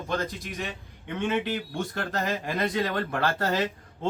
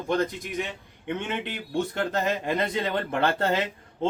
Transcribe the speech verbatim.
बहुत अच्छी चीज़ है, इम्यूनिटी बूस्ट करता है, एनर्जी लेवल बढ़ाता है